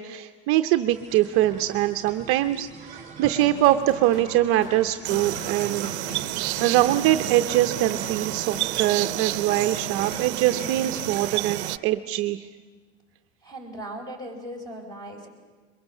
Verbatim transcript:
makes a big difference. And sometimes the shape of the furniture matters too, and rounded edges can feel softer, and while sharp edges feels modern and edgy. And rounded edges are nice